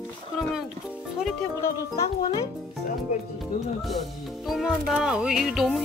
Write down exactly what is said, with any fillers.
그러면 서리태보다도 싼 거네? 싼 거지. 또 산다지. 너무한다. 왜 이거 너무